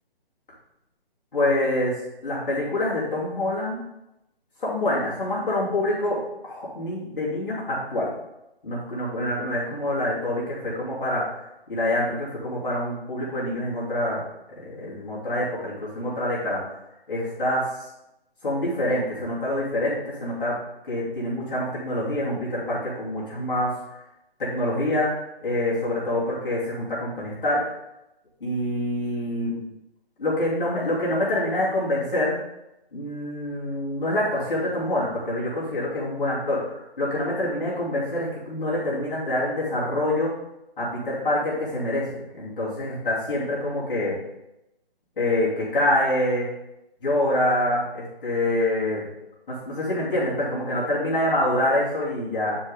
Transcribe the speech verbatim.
Pues las películas de Tom Holland son buenas, son más para un público jo- ni- de niños actual. No, es- no, no- no es como la de Toby que fue como para, y la de Andrew que fue como para un público de niños en otra, eh, en otra época, incluso en otra década. Estas son diferentes, se nota lo diferente, se nota que tienen mucha más tecnología, es un Peter Parker con mucha más tecnología, eh, sobre todo porque se junta con Tony Stark. Y lo que no me, lo que no me termina de convencer mm, no es la actuación de Tom Holland, porque yo considero que es un buen actor. Lo que no me termina de convencer es que no le termina de dar el desarrollo a Peter Parker que se merece. Entonces está siempre como que, eh, que cae, llora, este, no, no sé si me entiendes, pero como que no termina de madurar eso y ya